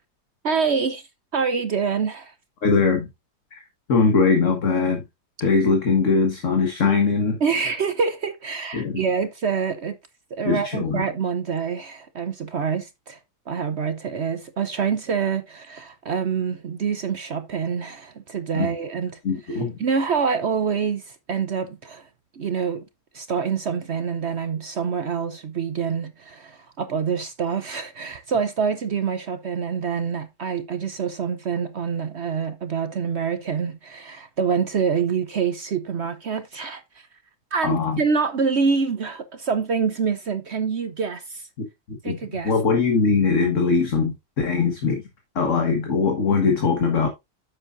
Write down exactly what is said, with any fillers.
Hey, how are you doing? Hi there. Doing great, not bad. Day's looking good, sun is shining. Yeah, Yeah, it's a it's a just rather chilling. bright Monday. I'm surprised by how bright it is. I was trying to um do some shopping today, and Mhm. you know how I always end up, you know, starting something and then I'm somewhere else reading up other stuff. So I started to do my shopping, and then I I just saw something on uh, about an American that went to a U K supermarket and Uh, cannot believe something's missing. Can you guess? Take a guess. what what do you mean they didn't believe some things me? Uh, Like what what are they talking about?